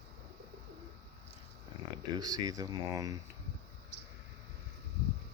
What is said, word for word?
And I do see them on